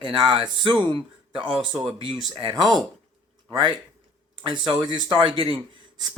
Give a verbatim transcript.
and I assume that also abuse at home, right? And so it just started getting